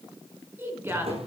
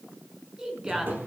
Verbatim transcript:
Obrigada.